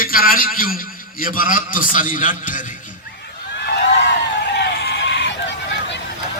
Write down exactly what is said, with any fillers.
बेकरारी क्यों? ये बारात तो सारी रात ठहरेगी।